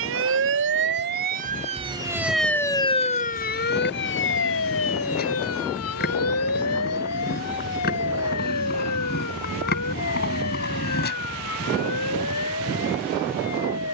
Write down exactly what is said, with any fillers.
(no speech)